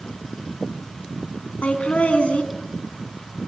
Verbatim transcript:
Hi Chloe, is it?